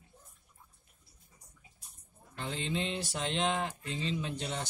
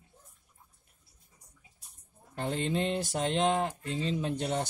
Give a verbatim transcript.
Kali ini saya ingin menjelaskan